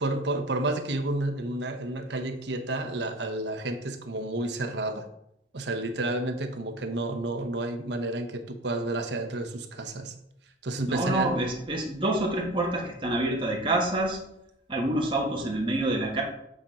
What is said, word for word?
Por, por, por más de que yo vivo en una, en una calle quieta, la, a la gente es como muy cerrada. O sea, literalmente como que no, no, no hay manera en que tú puedas ver hacia adentro de sus casas. Entonces ves No, en no, el... es, es dos o tres puertas que están abiertas de casas, algunos autos en el medio de la calle.